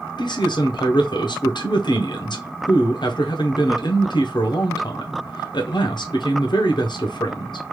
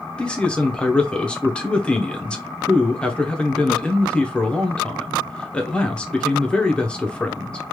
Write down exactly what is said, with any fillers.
Theseus and Pirithous were two Athenians who, after having been at enmity for a long time, at last became the very best of friends.